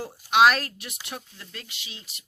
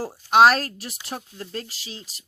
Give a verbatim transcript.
I just took the big sheet